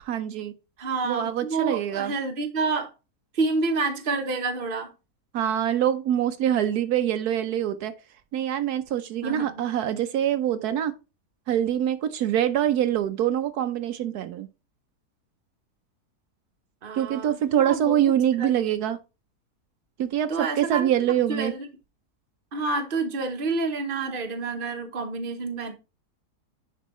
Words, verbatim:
हाँ जी, वो हाँ, वो अच्छा वो लगेगा। हेल्दी का थीम भी मैच कर देगा थोड़ा। हाँ, लोग मोस्टली हल्दी पे येलो येलो ही होता है। नहीं यार, मैं सोच रही थी कि हाँ ना हाँ। ह, ह, जैसे वो होता है ना, हल्दी में कुछ रेड और येलो दोनों को कॉम्बिनेशन पहनूं, अ, क्योंकि तो फिर थोड़ा हाँ सा वो वो कुछ यूनिक भी कर। लगेगा, क्योंकि अब तो सबके ऐसा सब करना येलो ही आप होंगे। ज्वेलरी, हाँ तो ज्वेलरी ले लेना रेड में अगर कॉम्बिनेशन